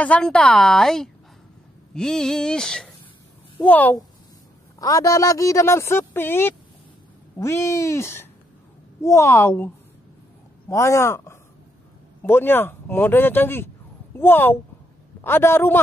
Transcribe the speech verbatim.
santai. Ish. Wow. Ada lagi dalam speed. Wish. Wow. Banyak. Botnya. Modelnya canggih. Wow. Ada rumah.